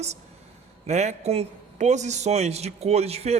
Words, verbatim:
né, com posições de cores diferentes.